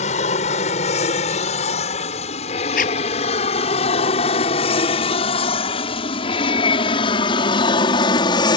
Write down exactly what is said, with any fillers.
(no speech)